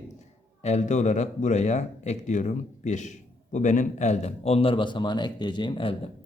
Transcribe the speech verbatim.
elde olarak buraya ekliyorum bir. Bu benim eldem. Onlar basamağına ekleyeceğim eldem.